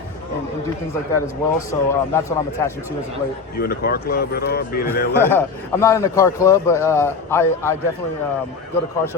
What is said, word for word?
and, and do things like that as well. So um, that's what I'm attaching to as of late. You in the car club at all, being in L A? I'm not in the car club, but uh, I, I definitely um, go to car shows.